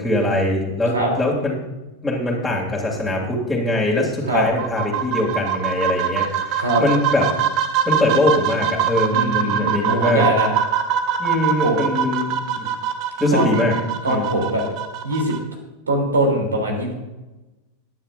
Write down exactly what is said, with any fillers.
คืออะไรแล้วแล้วมันมันมันต่างกับศาสนาพุทธยังไงแล้วสุดท้ายมันพาไปที่เดียวกันยังไงอะไรเงี้ยมันแบบมันเปิดโลกผมมากอะเออมันมันในนี้มากอืมมันรู้สึกดีมากตอนผมแบบยี่สิบต้นๆประมาณยี่